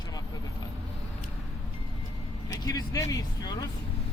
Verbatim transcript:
yaşamaktadırlar. Peki biz ne mi istiyoruz?